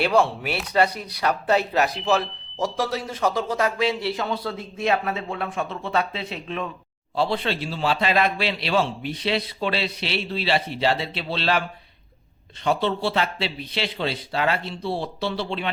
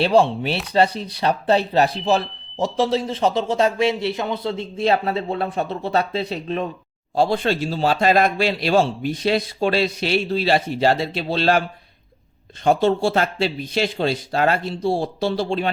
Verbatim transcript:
এবং মেষ রাশির সাপ্তাহিক রাশিফল অত্যন্ত কিন্তু সতর্ক থাকবেন। যেই সমস্ত দিক দিয়ে আপনাদের বললাম সতর্ক থাকতে, সেগুলো অবশ্যই কিন্তু মাথায় রাখবেন। এবং বিশেষ করে সেই দুই রাশি যাদেরকে বললাম সতর্ক থাকতে, বিশেষ করে তারা কিন্তু অত্যন্ত পরিমাণে